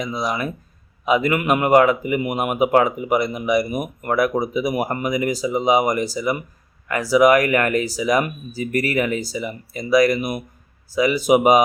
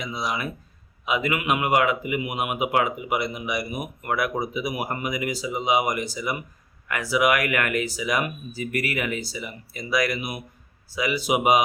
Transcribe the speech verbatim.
എന്നതാണ്. അതിനും നമ്മൾ പാഠത്തിൽ മൂന്നാമത്തെ പാഠത്തിൽ പറയുന്നുണ്ടായിരുന്നു. ഇവിടെ കൊടുത്തത് മുഹമ്മദ് നബി സല്ലല്ലാഹു അലൈഹി വസല്ലം, അസ്റായിൽ അലൈഹിസ്സലാം, ജിബ്രീൽ അലൈഹിസ്സലാം എന്തായിരുന്നു? സൽ സ്വഭാവ